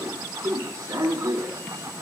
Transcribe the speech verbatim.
Peace and good.